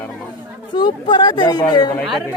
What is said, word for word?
சூப்பரா தெரியுது.